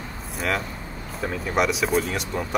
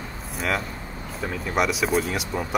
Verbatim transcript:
né? Também tem várias cebolinhas plantadas.